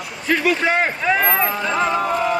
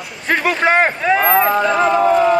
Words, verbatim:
S'il vous plaît.